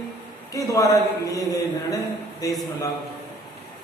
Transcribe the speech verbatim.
के द्वारा लिए गए निर्णय देश में लागू